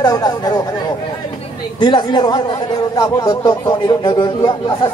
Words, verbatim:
Daun asnero kan. Dilas nero han asnero dabo dotong soniru nago dua asas